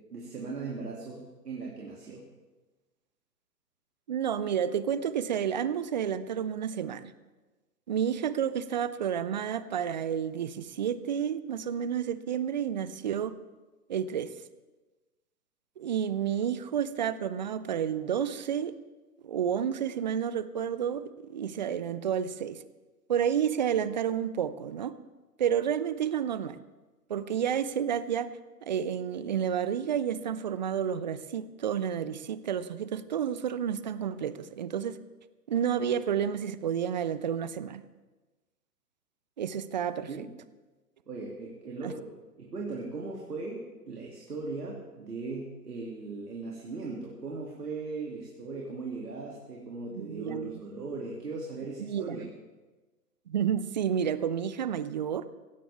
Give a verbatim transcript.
de semana de embarazo en la que nació? No, mira, te cuento que se adel- ambos se adelantaron una semana. Mi hija creo que estaba programada para el diecisiete más o menos de septiembre y nació el tres. Y mi hijo estaba programado para el doce u once, si mal no recuerdo, y se adelantó al seis. Por ahí se adelantaron un poco, ¿no? Pero realmente es lo normal, porque ya a esa edad ya eh, en, en la barriga ya están formados los bracitos, la naricita, los ojitos, todos los órganos están completos. Entonces no había problema si se podían adelantar una semana. Eso estaba perfecto. Sí. Oye, eh, qué loco. Y cuéntame, ¿cómo fue la historia de el, el nacimiento? ¿Cómo fue la historia? ¿Cómo llegaste? ¿Cómo te dio Ya, los dolores? Quiero saber esa historia. mira. Sí, mira, con mi hija mayor.